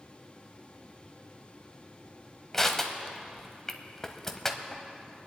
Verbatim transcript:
(no speech)